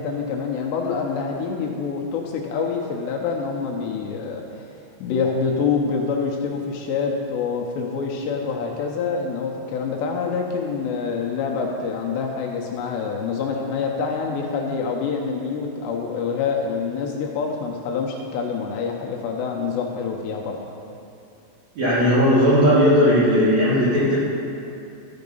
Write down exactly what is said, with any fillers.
تاني كمان يعني بعض اللاعبين بيبقوا توكسيك قوي في اللعبه ان هم بي بيحبطوه بيفضلوا يشتموا في الشات وفي الفويس شات وهكذا ان هو في الكلام بتاعنا، لكن اللعبه عندها حاجه اسمها نظام الحمايه بتاعها يعني بيخلي او بيعمل ميوت او الغاء الناس دي خالص ما بتخليهمش تتكلم ولا اي حاجه، فده نظام حلو فيها برضه. يعني هو النظام ده بيقدر يعمل ديتكت